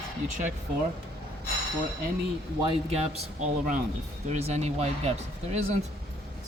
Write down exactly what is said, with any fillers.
you check for for any wide gaps all around. If there is any wide gaps, if there isn't,